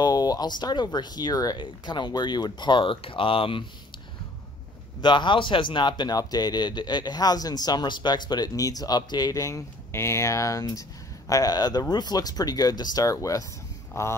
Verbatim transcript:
So I'll start over here, kind of where you would park. Um, the house has not been updated. It has in some respects, but it needs updating. And uh, the roof looks pretty good to start with.